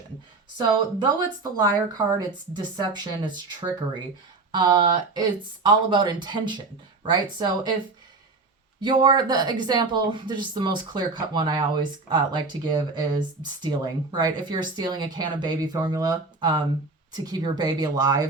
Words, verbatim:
So though it's the liar card, it's deception, it's trickery. Uh, it's all about intention, right? So if you're, the example, just the most clear-cut one I always uh, like to give is stealing, right? If you're stealing a can of baby formula um, to keep your baby alive,